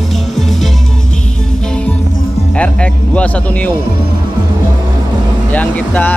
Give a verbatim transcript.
R X dua puluh satu Neo yang kita